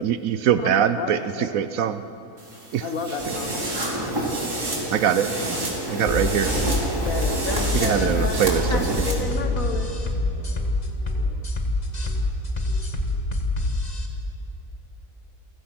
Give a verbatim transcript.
You, you feel bad, but it's a great song. I love that song. I got it. I got it right here. You can have it in a playlist.